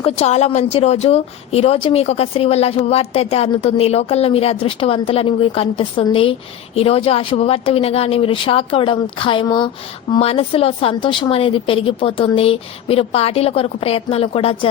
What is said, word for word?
చాలా మంచి రోజు. ఈ రోజు మీకు ఒక స్త్రీ వల్ల శుభవార్త అయితే అందుతుంది. లోకంలో మీరు అదృష్టవంతులని మీకు అనిపిస్తుంది. ఈ రోజు ఆ శుభవార్త వినగానే మీరు షాక్ అవ్వడం ఖాయము. మనసులో సంతోషం అనేది పెరిగిపోతుంది. మీరు పార్టీల కొరకు ప్రయత్నాలు కూడా